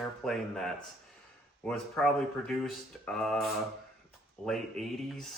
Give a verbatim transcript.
airplane that was probably produced uh, late eighties.